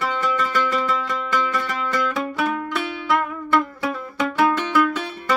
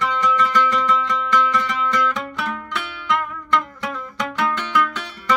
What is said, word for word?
(no speech)